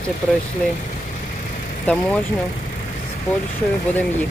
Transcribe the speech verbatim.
Пройшли таможню з Польщею, будемо їхати.